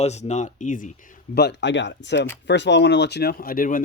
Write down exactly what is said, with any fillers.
was not easy, but I got it. So first of all, I want to let you know I did win